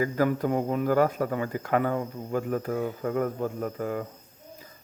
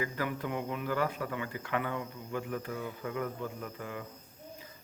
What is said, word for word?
एकदम तमोगुण जर असला तर मग ते खाणं बदलतं, सगळंच बदलतं.